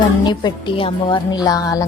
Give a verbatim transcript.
అన్నీ పెట్టి అమ్మవారిని ఇలా